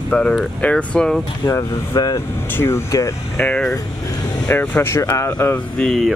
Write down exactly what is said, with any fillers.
better airflow. You have the vent to get air air pressure out of the